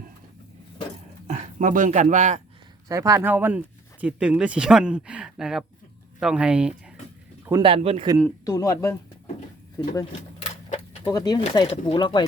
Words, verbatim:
มาเบิ่งกันว่าสายพานเฮามันสิตึงหรือสิย่อนนะครับต้องให้คุณดันเพิ่นขึ้นตู้นวดเบิ่งขึ้นเบิ่งปกติมันสิใส่ตะปูล็อกไว้